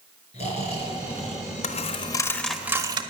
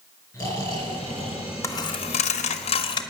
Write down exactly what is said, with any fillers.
(no speech)